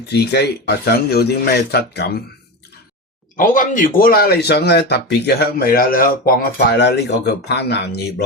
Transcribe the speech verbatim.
自己啊想要啲咩質感。好，咁如果啦你想咧特別嘅香味啦，你可以放一塊啦，呢個叫攀蘭葉咯。